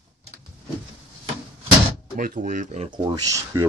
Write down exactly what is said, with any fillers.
microwave, and of course the